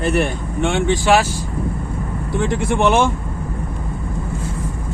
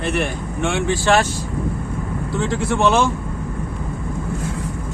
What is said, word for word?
এই যে নয়ন বিশ্বাস, তুমি একটু কিছু বলো।